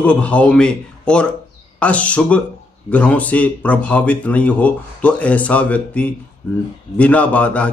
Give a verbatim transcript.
भाव में और अशुभ ग्रहों से प्रभावित नहीं हो तो ऐसा व्यक्ति बिना बाधा